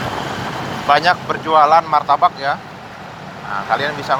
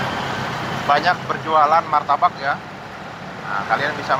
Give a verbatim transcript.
banyak berjualan martabak ya. Nah, kalian bisa